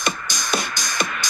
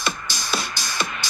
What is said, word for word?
(no speech)